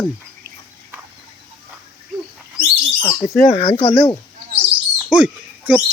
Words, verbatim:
ไปซื้ออาหารก่อนเร็วอุ้ยเกือบ